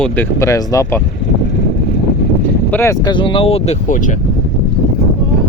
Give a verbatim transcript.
Отдих прес, да, па? Прес, кажу, на отдих хоче.